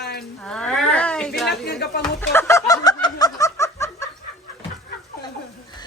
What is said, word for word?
Ay, bilat nga kapangutot.